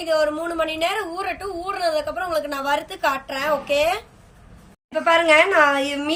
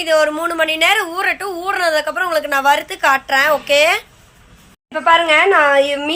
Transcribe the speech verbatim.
இது ஒரு மூணு மணி நேரம் ஊறட்டும். ஊறினதுக்கப்புறம் உங்களுக்கு நான் வறுத்து காட்டுறேன். ஓகே, இப்போ பாருங்க, நான்